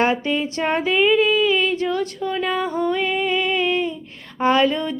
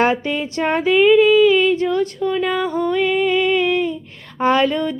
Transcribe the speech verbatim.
রাতে চাঁদের জোছনা হয়ে আলো